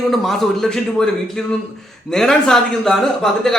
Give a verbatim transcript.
കൊണ്ട് മാസം ഒരു ലക്ഷം രൂപ വരെ വീട്ടിലിരുന്ന് നേടാൻ സാധിക്കുന്നതാണ്. അപ്പൊ അതിന്റെ